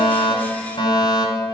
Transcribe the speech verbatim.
(no speech)